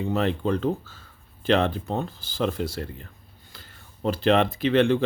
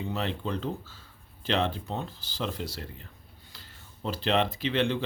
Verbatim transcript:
Sigma equal to charge upon surface area. और charge की value